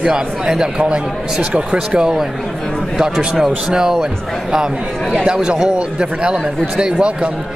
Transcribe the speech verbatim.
Yeah, I end up calling Cisco Crisco and Doctor Snow Snow, and um, that was a whole different element, which they welcomed.